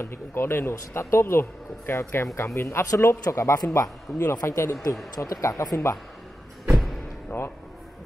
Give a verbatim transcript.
thì cũng có đầy đủ start top rồi, cũng kèm cảm biến áp suất lốp cho cả ba phiên bản cũng như là phanh tay điện tử cho tất cả các phiên bản. Đó.